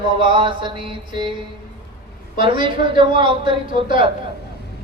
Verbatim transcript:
वासनेचे परमेश्वर जेव्हा अवतरित होतात